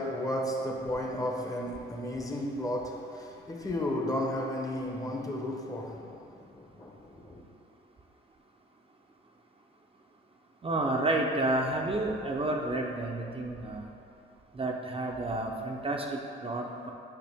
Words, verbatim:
What's the point of an amazing plot if you don't have anyone to root for? Uh, right. Uh, have you ever read anything uh, that had a fantastic plot